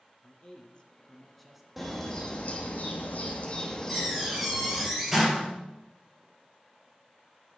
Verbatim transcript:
and eight do not just exist, they are living.